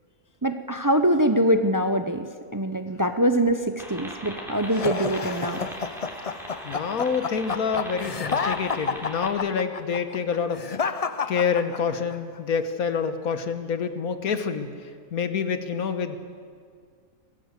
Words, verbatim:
But how do they do it nowadays? I mean, like that was in the sixties, but how do they do it in now? Now things are very sophisticated. Now they like they take a lot of care and caution. They exercise a lot of caution. They do it more carefully. Maybe with you know with